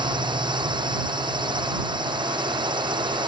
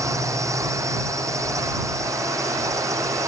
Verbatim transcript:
(no speech)